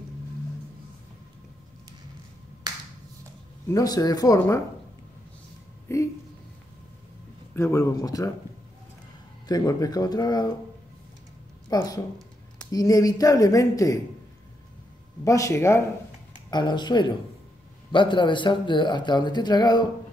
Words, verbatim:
No se deforma. Y les vuelvo a mostrar. Tengo el pescado tragado. Paso. Inevitablemente va a llegar al anzuelo. Va a atravesar hasta donde esté tragado